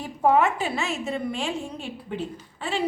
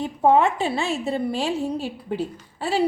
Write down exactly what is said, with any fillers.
ಈ ಪಾಟನ್ನು ಇದ್ರ ಮೇಲೆ ಹಿಂಗೆ ಇಟ್ಬಿಡಿ. ಅಂದರೆ